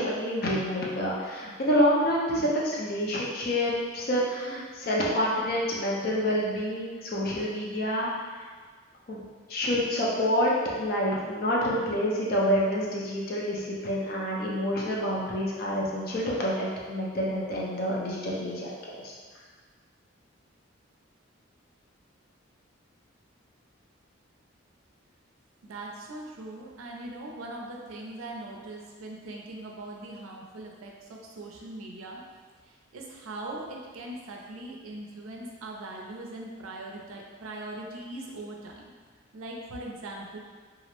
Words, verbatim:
Agreement, Radhika. In the long run, this affects relationships, uh, self-confidence, mental well-being. Social media w- should support life, not replace it. Awareness, digital discipline, and emotional boundaries are essential to protect mental health in the digital age, I guess. That's so true. And you know, one of the things I notice when thinking about the harmful effects of social media is how it can subtly influence our values and prioriti- priorities over time. Like, for example,